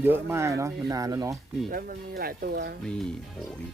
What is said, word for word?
เยอะมากเนาะมันนานแล้วเนาะนี่แล้วมันมีหลายตัวนี่โอ้นี่